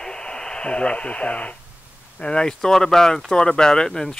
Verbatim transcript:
and drop this down. And I thought about it and thought about it, and